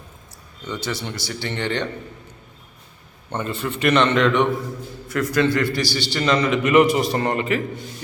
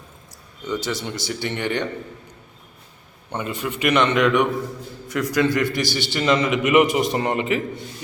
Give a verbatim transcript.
ఇది వచ్చేసి మీకు సిట్టింగ్ ఏరియా. మనకి fifteen hundred fifteen fifty sixteen hundred below చూస్తున్న వాళ్ళకి